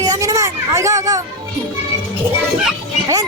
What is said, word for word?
Ayan nyo naman. Okay, go, go. Ayan.